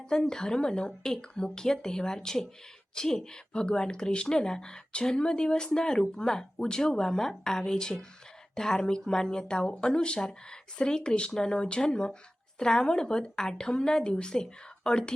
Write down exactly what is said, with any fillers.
સનાતન ધર્મનો એક મુખ્ય તહેવાર છે જે ભગવાન કૃષ્ણના જન્મદિવસના રૂપમાં ઉજવવામાં આવે છે. ધાર્મિક માન્યતાઓ અનુસાર શ્રી કૃષ્ણનો જન્મ શ્રાવણ વદ આઠમના દિવસે અડધી